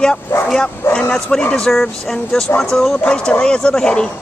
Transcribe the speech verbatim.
Yep, yep, and that's what he deserves, and just wants a little place to lay his little heady.